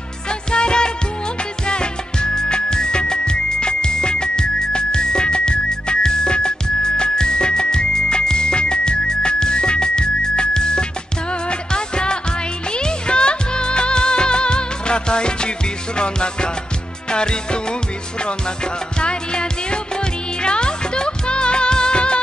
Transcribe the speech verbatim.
रातायची विसरो नका तारी तू विसरो नका तारिया देव बरी रात तुका